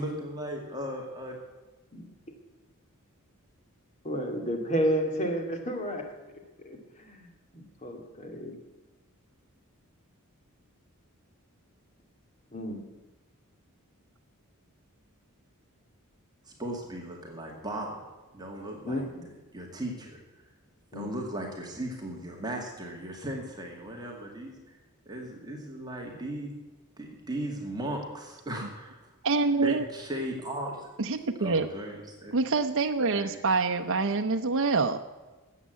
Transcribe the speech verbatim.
looking like uh uh what the pants head right. Okay. Mm. Supposed to be looking like Bob. Don't look like mm. your teacher. Don't look like your seafood, your master, your sensei, whatever. These, this, this is like these, these monks. And they shade off. Hypocrite. Because they were inspired by him as well.